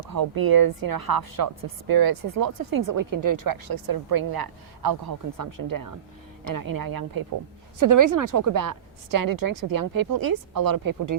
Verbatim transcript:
alcohol, beers, you know, half shots of spirits. There's lots of things that we can do to actually sort of bring that alcohol consumption down in our, in our young people. So the reason I talk about standard drinks with young people is a lot of people do